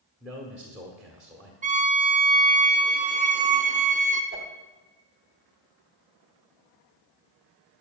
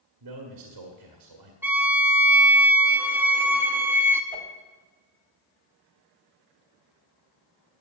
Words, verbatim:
No, Missus Oldcastle, I